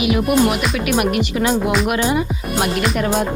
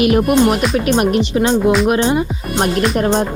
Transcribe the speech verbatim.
ఈలోపు మూత పెట్టి మగ్గించుకున్న గోంగూర మగ్గిన తర్వాత